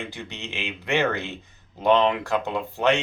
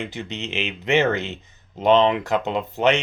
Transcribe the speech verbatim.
to be a very long couple of flights.